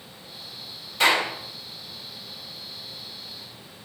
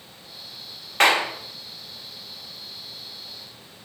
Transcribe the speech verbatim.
(no speech)